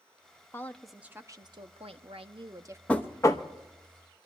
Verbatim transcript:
I followed his instructions to a point where I knew a difference.